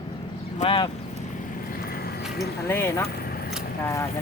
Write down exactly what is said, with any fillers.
มาริมทะเลเนาะ